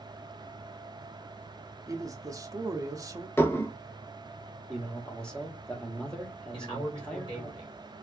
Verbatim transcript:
It is the story of Sor. You know also that my mother has an, an hour before daybreak.